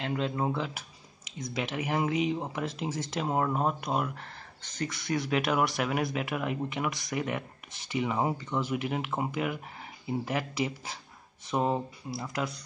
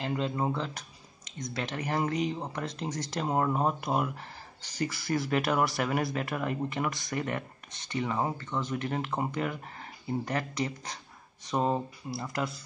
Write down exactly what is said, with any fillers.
Android Nougat. Is battery hungry operating system or not, or six is better or seven is better? I, we cannot say that still now because we didn't compare in that depth. So after